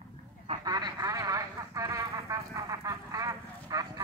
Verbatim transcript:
Natürlich,